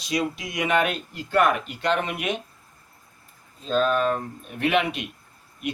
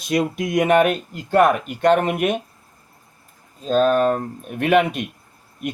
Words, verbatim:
शेवटी येणारे इकार, इकार म्हणजे विलांटी,